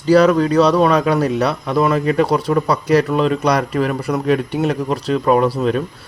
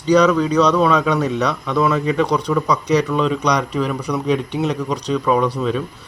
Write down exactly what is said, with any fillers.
D R video അത് on ആക്കണമെന്നില്ല. അത് on ആക്കിയിട്ട് കുറച്ചുകൂടെ പക്കയായിട്ടുള്ള ഒരു ക്ലാരിറ്റി വരും. പക്ഷേ നമുക്ക് എഡിറ്റിങ്ങിലൊക്കെ കുറച്ച് പ്രോബ്ലംസ് വരും.